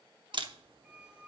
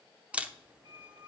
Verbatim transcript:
(no speech)